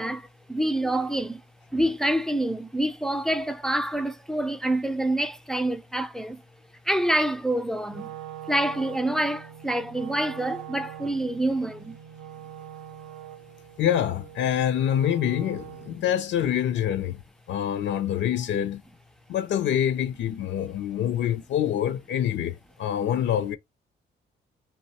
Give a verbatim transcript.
that, we log in, we continue, we forget the password story until the next time it happens, and life goes on. Slightly annoyed, slightly wiser, but fully human. Yeah, and maybe that's the real journey. Uh, not the reset, but the way we keep mo- moving forward anyway. Uh, one login